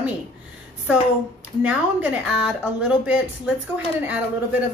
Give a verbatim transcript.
me. So now I'm going to add a little bit, let's go ahead and add a little bit of